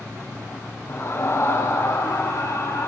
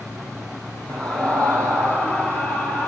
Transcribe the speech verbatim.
(no speech)